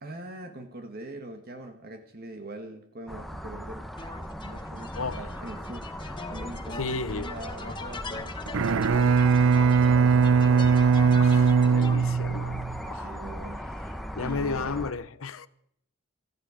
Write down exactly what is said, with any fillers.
Ah, con cordero. Ya, bueno, acá en Chile igual comemos harto cordero. Oh, En el sur, también comemos sí, harto. delicia. Sí, de verdad. Ya me dio hambre.